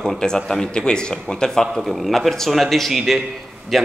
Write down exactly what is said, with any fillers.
racconta esattamente questo, racconta il fatto che una persona decide